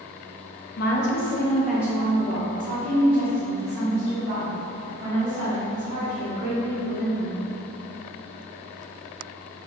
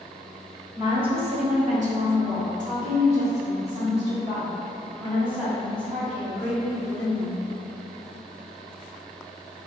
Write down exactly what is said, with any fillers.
Myles was sitting on a bench along the wall, talking and jesting with some who stood about him, when of a sudden his heart gave a great leap within him.